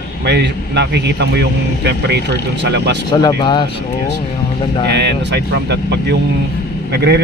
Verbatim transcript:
may nakikita mo yung temperature dun sa labas. Sa labas, oo, yung maganda. And aside from that, pag yung nagre